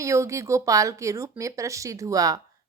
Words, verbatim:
योगी गोपाल के रूप में प्रसिद्ध हुआ।